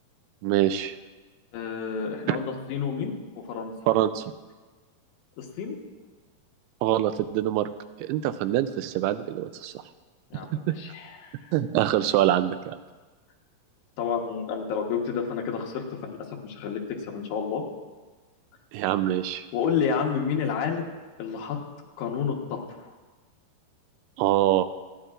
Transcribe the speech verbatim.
ماشي. آه، احنا قلنا الصين ومين وفرنسا. فرنسا. الصين. غلط، الدنمارك. انت فنان في استبعاد الاجابات الصح. نعم ماشي. اخر سؤال عندك يعني. طبعا انت لو جاوبت ده فانا كده خسرت، فللاسف مش هخليك تكسب ان شاء الله. يا عم ماشي. وقول لي يا عم، مين العالم اللي حط قانون الطفو؟ اه